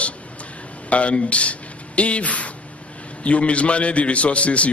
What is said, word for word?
And if you mismanage the resources,